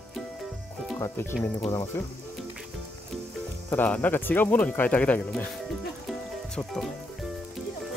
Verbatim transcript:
国家てきめんでございますよ。ただなんか違うものに変えてあげたいけどねちょっと